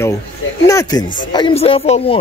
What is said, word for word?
No, nothings. How you say I for one?